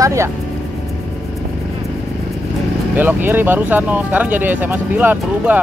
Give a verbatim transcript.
Tadi ya? Belok kiri barusan, no. Sekarang jadi S M A sembilan, berubah.